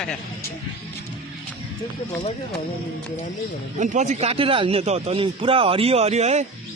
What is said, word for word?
अनि पछि काटेर हाल्ने त नि पुरा हरियो हरियो है।